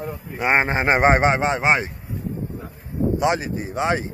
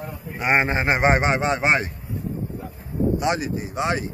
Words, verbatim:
Nej, nej, nej, vai, vai, vai, vai. Togli, vai.